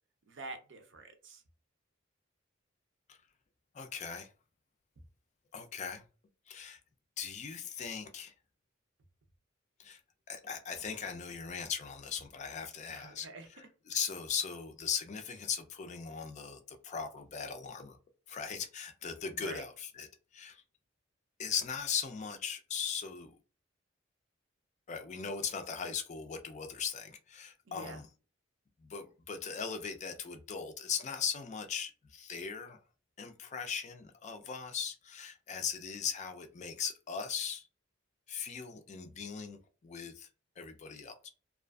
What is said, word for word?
that difference. Okay. Okay. Do you think I I I think I know your answer on this one, but I have to ask. Okay. So so the significance of putting on the the proper battle armor, right? The the good Right. outfit is not so much so right, we know it's not the high school, what do others think? Yeah. Um, but but to elevate that to adult, it's not so much their impression of us as it is how it makes us feel in dealing with everybody else.